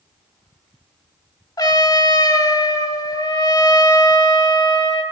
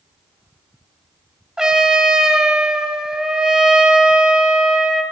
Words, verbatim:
(no speech)